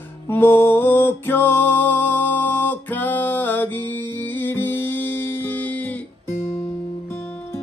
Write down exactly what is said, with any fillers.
もう今日限り